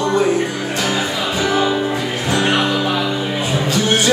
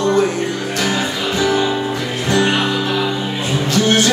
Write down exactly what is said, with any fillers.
away.